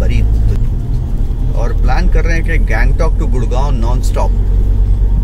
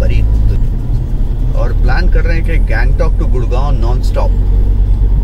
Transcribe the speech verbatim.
और प्लान कर रहे हैं कि Gangtok to Gurgaon non stop